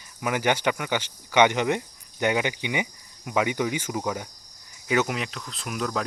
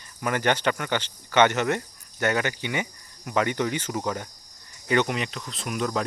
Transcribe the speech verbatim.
মানে জাস্ট আপনার কাজ কাজ হবে জায়গাটা কিনে বাড়ি তৈরি শুরু করা। এরকমই একটা খুব সুন্দর বাড়ি